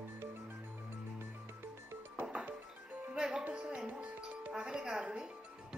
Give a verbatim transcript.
Luego procedemos a agregarle